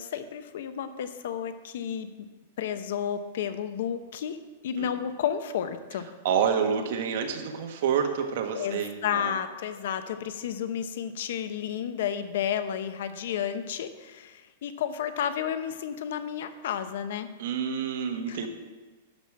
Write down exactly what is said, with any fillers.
Sempre fui uma pessoa que prezou pelo look e não o Uhum. conforto. Olha, o look vem antes do conforto pra você, então. Exato, exato. Eu preciso me sentir linda e bela e radiante, e confortável eu me sinto na minha casa, né. Hum, enten